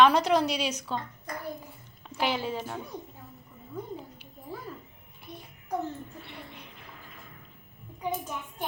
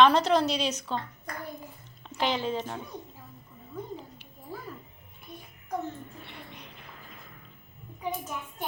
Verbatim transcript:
ಅವನತ್ರ ಒಂದು ಇದೆ ಇಸ್ಕೋ ಕೈಯಲ್ಲಿದೆ ನೋಡಿ